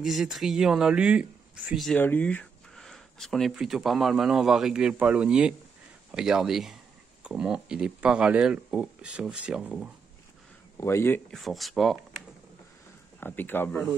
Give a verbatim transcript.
Des étriers en alu, fusée alu, parce qu'on est plutôt pas mal. Maintenant, on va régler le palonnier. Regardez comment il est parallèle au sauve-cerveau. Vous voyez, il force pas. Impeccable.